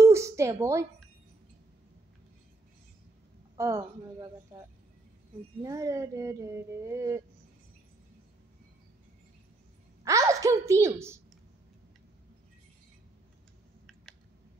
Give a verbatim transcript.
Loose there, boy. Oh, no, I got that. No, no, no, no, no. I was confused.